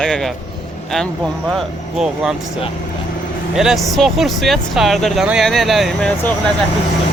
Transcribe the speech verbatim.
Qaqa, ən bomba bu oğlan tutur. Elə soxur suya çıxardır da, yəni elə yeməyə çox ləzzətli tutur.